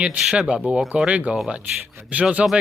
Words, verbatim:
nie trzeba było korygować. Brzozowe